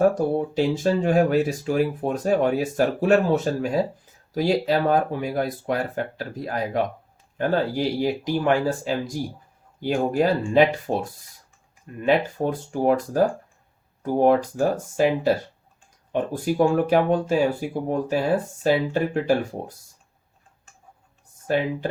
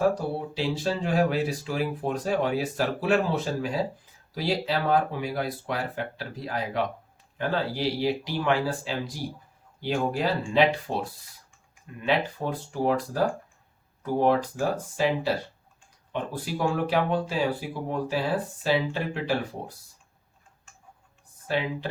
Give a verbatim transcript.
तो वो टेंशन जो है वही रिस्टोरिंग फोर्स है और ये सर्कुलर मोशन में है तो ये M R omega square factor भी आएगा, है ना। ये ये टी माइनस एम जी ये हो गया net force, net force towards the towards the centre, और उसी को हम लोग क्या बोलते हैं, उसी को बोलते हैं सेंट्रीपिटल फोर्स, सेंट्री